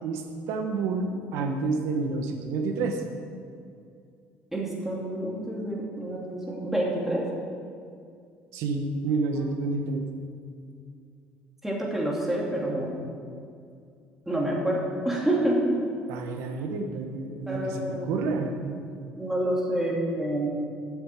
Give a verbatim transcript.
Istambul antes de mil novecientos veintitrés. Estambul antes de mil novecientos veintitrés. Sí, mil novecientos veintitrés. Siento que lo sé, pero no me acuerdo. A ver, a ver, ¿qué se te ocurre? No lo sé.